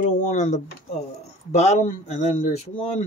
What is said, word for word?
little one on the uh, bottom, and then there's one